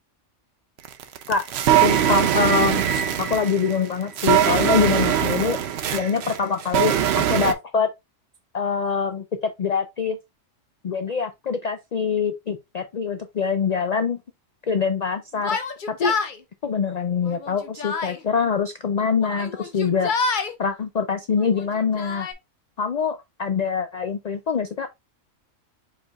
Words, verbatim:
Kak, eee, aku lagi bingung banget sih soalnya gimana, ini sebenarnya pertama kali aku dapet, mmm, tiket gratis. Jadi aku dikasih tiket nih untuk jalan-jalan ke Denpasar, Why won't you tapi die? aku beneran Why nggak won't you tahu sih die? kira-kira harus ke mana, Why terus won't you juga die? Why transportasinya won't you gimana. die? Kamu ada info-info nggak sih, Kak?